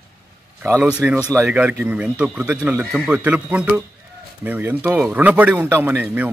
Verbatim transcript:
కాలువ శ్రీనివాసులు అయ్య గారికి మేము ఎంతో కృతజ్ఞతలు తెలుపుకుంటూ మేము ఎంతో రుణపడి ఉంటామని మేము